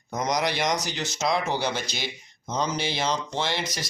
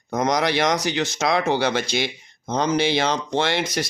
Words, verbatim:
तो हमारा यहाँ से जो स्टार्ट होगा बच्चे, तो हमने यहाँ पॉइंट से